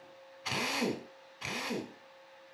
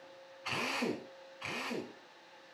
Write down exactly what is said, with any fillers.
(no speech)